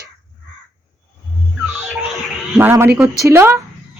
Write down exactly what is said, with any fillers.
মারামারি করছিল।